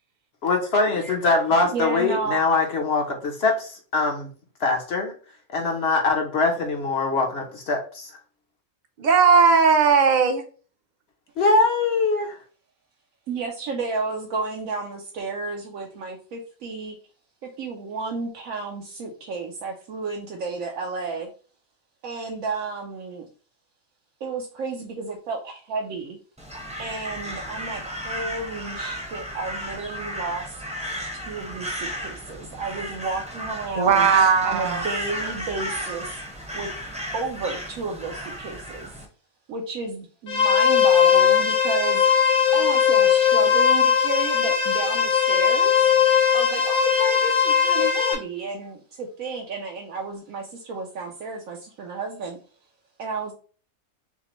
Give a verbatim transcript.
What's funny is since I've lost yeah, the weight, no. now I can walk up the steps um, faster, and I'm not out of breath anymore walking up the steps. Yay! Yay! Yesterday I was going down the stairs with my fifty, fifty-one pound suitcase. I flew in today to L A, and um, it was crazy because it felt heavy. And I'm like, holy shit, I literally lost two of these suitcases. I was walking around wow. on a daily basis with over two of those suitcases, which is mind-boggling because I don't want to say I was struggling to carry it, but down the stairs, I was like, oh, okay, this is kind of heavy. And to think, and I, and I was, my sister was downstairs, my sister and her husband, and I was